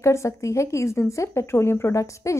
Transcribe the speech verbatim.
कर सकती है कि इस दिन से पेट्रोलियम प्रोडक्ट्स पे